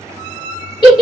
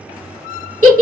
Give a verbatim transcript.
(no speech)